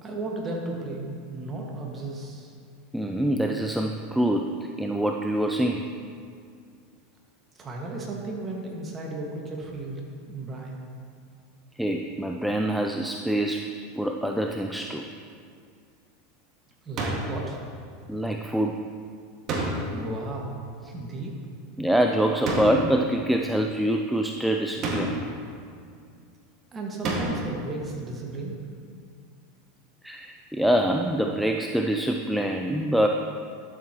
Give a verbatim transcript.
I want them to play, not obsess. Hmm, there is some truth in what you are saying. Finally, something went inside your cricket field, Brian. Hey, my brain has space for other things too, Like what? like food. Wow, deep. Yeah, jokes apart, but cricket helps you to stay disciplined. And sometimes it breaks the discipline. Yeah, the breaks the discipline, but